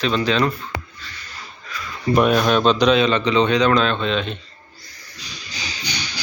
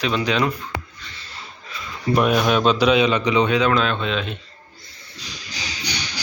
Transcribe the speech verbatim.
ਤੇ ਬੰਦਿਆਂ ਨੂੰ ਬਣਾਇਆ ਹੋਇਆ ਬੱਦਰਾ ਜਿਹਾ ਅਲੱਗ ਲੋਹੇ ਦਾ ਬਣਾਇਆ ਹੋਇਆ ਇਹ।